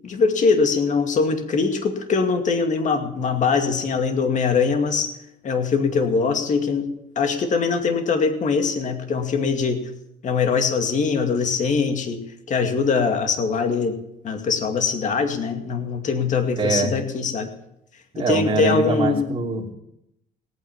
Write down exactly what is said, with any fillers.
Divertido, assim, não sou muito crítico porque eu não tenho nenhuma uma base, assim, além do Homem-Aranha, mas é um filme que eu gosto e que acho que também não tem muito a ver com esse, né? Porque é um filme de... é um herói sozinho, adolescente, que ajuda a salvar ali, né, o pessoal da cidade, né? Não, não tem muito a ver com esse É, daqui, sabe? E é, o tem, tem Homem-Aranha tá mais algum... pro.